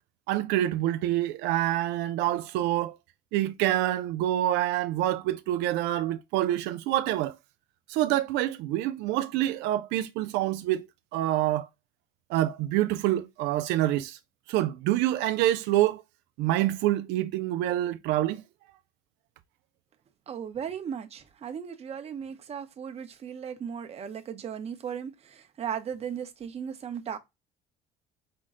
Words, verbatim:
uncreditability, and also he can go and work with together with pollutions whatever. So that way we mostly uh, peaceful sounds with uh, uh, beautiful uh, sceneries. So do you enjoy slow mindful eating while traveling? Oh, very much. I think it really makes our food which feel like more uh, like a journey for him rather than just taking some ta-